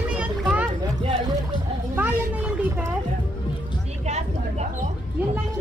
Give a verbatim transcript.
Bayan na yun dito. Sikat, ako. Yun lang.